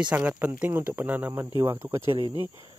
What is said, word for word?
Sangat penting untuk penanaman di waktu kecil ini